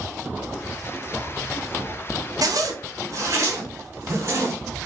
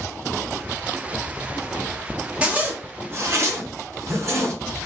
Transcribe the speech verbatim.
(no speech)